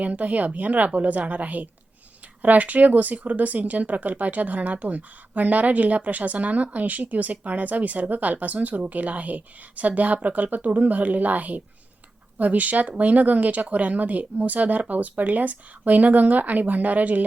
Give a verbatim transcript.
पर्यंत हे अभियान राबवलं जाणार आहे. राष्ट्रीय गोसीखुर्द सिंचन प्रकल्पाच्या धरणातून भंडारा जिल्हा प्रशासनानं ऐंशी क्युसेक पाण्याचा विसर्ग कालपासून सुरू केला आहे. सध्या हा प्रकल्प तुडून भरलेला आहे. भविष्यात वैनगंगेच्या खोऱ्यांमध्ये मुसळधार पाऊस पडल्यास वैनगंगा आणि भंडारा जिल्ह्यात